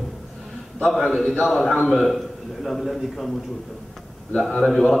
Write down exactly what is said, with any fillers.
طبعا الإدارة العامة الإعلام الأمني كان موجود؟ لا أنا بورقة